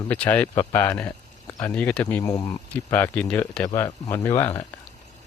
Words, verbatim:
ไม่ใช้ปลาปลาเนี่ยอันนี้ก็จะมีมุมที่ปลากินเยอะแต่ว่ามันไม่ว่างอะ